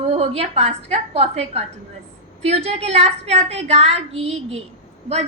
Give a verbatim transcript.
वो हो गया पास्ट का परफेक्ट कंटीन्यूअस। फ्यूचर के लास्ट में आते गा गी गे।